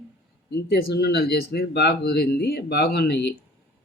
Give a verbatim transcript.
ఇంతే సున్నుండలు చేసుకునేది బాగా కుదిరింది, బాగున్నాయి.